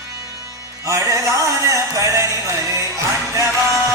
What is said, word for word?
அழகான பழனி மலை ஆண்டவா.